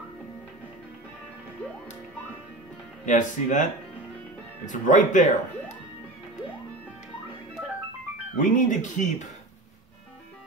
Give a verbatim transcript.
Yeah, see that? It's right there. We need to keep